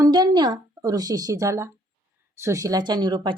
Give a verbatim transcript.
कौंडिन्य ऋषीशी झाला. सुशीलाच्या निरोपाची